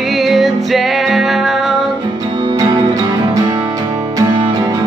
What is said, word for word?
down.